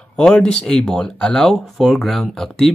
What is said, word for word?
or disable allow foreground activity.